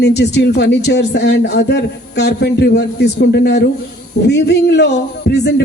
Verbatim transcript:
నుంచి steel furnitures and other carpentry work తీసుకుంటున్నారు. Weaving లో ప్రెజెంట్